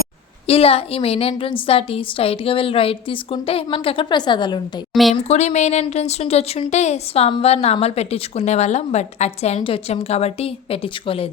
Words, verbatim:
ఇలా ఈ main entrance దాటి స్ట్రైట్గా వెళ్ళి రైట్ తీసుకుంటే మనకి అక్కడ ప్రసాదాలు ఉంటాయి. మేము కూడా ఈ మెయిన్ ఎంట్రన్స్ నుంచి వచ్చి ఉంటే స్వామివారి నామాలు పెట్టించుకునే వాళ్ళం, బట్ అటు సైడ్ నుంచి వచ్చాం కాబట్టి పెట్టించుకోలేదు.